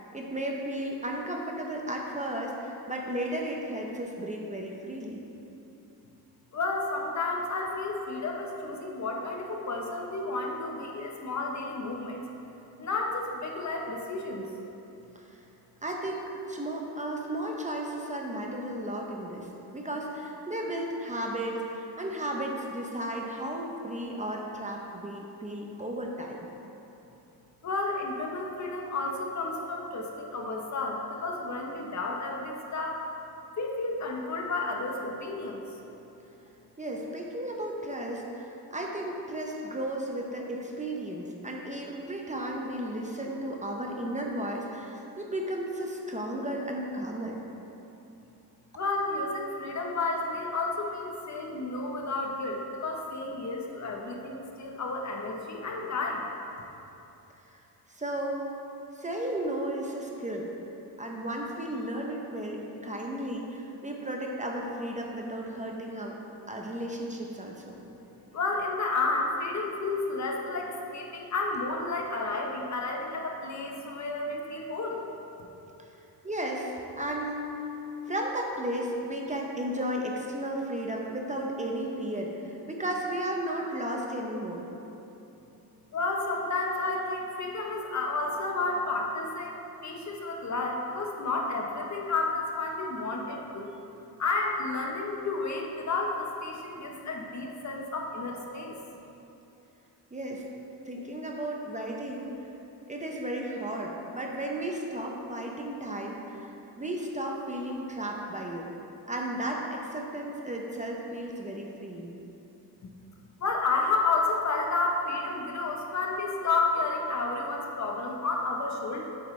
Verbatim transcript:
It may feel uncomfortable at first, but later it helps us breathe very freely. Well, sometimes I feel freedom is choosing what kind of a person we want to be in small daily movements, not just big life decisions. I think small, uh, small choices are matter a lot in this because they build habits and habits decide how free or trapped we feel over time. Well, internal freedom also comes from trusting ourselves because when we doubt every step, we feel controlled by others' opinions. Yes, speaking about trust, I think trust grows with the experience, and every time we listen to our inner voice, we become so stronger and calmer. Well, using freedom wisely also means saying no without guilt because saying yes to everything steals our energy and time. So, saying no is a skill, and once we learn it very kindly, we protect our freedom without hurting our, our relationships also. Well, in the end, freedom feels less like escaping and more like arriving, arriving at a place where we feel whole. Yes, and from that place we can enjoy external freedom without any fear because we are not lost anymore. Well, sometimes I think freedom is also about practicing patience with life because not everything happens when we want it to. And learning to wait without frustration gives a deep sense of inner space. Yes, thinking about waiting, it is very hard. But when we stop fighting time, we stop feeling trapped by it. And that acceptance itself feels very freeing. Well, I have also felt that freedom grows when we stop carrying everyone's problem on our shoulders.